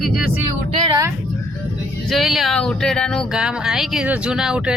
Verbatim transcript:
जैसे उटेड़ा જોઈ લે આ ઉટેડાનું ગામ આવી ગયું જૂના ઉટેડા